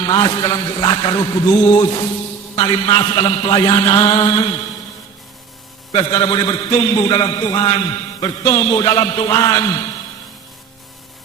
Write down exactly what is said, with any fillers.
masuk dalam gerakan Roh Kudus, mari masuk dalam pelayanan. Saudara boleh bertumbuh dalam Tuhan, bertumbuh dalam Tuhan.